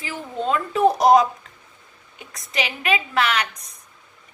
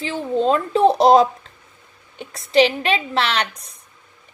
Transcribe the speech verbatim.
you want to opt extended maths